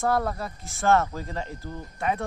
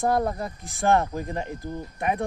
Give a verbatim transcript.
Sala ka kisa ko ikina itu title